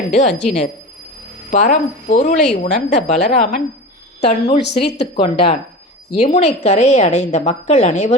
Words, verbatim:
கண்டு அஞ்சினர். பரம்பொருளை உணர்ந்த பலராமன் தன்னுள் சிரித்து கொண்டான். யமுனை கரையை அடைந்த மக்கள் அனைவரும்